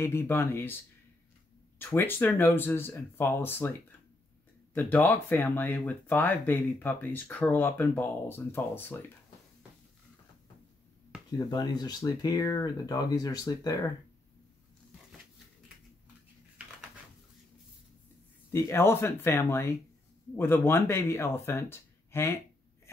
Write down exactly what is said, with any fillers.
baby bunnies twitch their noses and fall asleep. The dog family with five baby puppies curl up in balls and fall asleep. See, the bunnies are asleep here, the doggies are asleep there. The elephant family with a one baby elephant hang